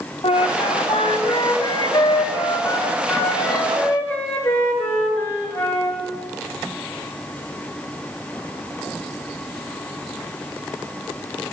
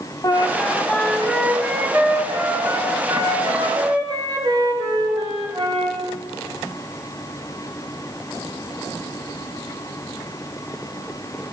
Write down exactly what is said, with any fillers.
(no speech)